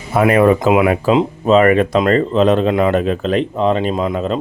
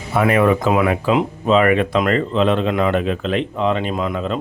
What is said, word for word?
அனைவருக்கும் வணக்கம். வாழ்க தமிழ், வளர்க நாடக கலை. ஆரணி மாநகரம்